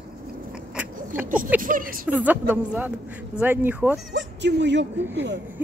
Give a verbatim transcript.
Ты что творишь? Задом, задом. Задний ход. Ой, ты моя кукла.